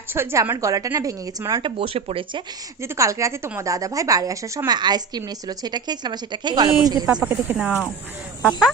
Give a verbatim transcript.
যে আমার গলাটা না ভেঙে গেছে, মানে একটা বসে পড়েছে, যেহেতু কালকে রাতে তোমার দাদা ভাই বাড়ি আসার সময় আইসক্রিম নিয়েছিল, সেটা খেয়েছিলাম, সেটা খেয়ে গলা বসে গেছে। পাপাকে দেখে নাও, পাপা